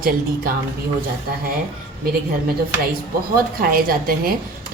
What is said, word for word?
जल्दी काम भी हो जाता है। मेरे घर में तो फ्राइज़ बहुत खाए जाते हैं।